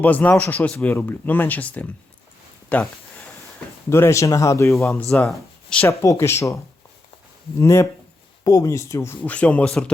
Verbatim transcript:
бо знав, що щось вироблю. Ну, менше з тим. Так. До речі, нагадую вам за ще поки що не повністю у всьому асортименті